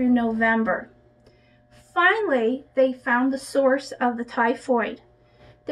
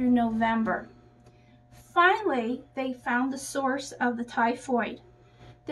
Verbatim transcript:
November. Finally, they found the source of the typhoid.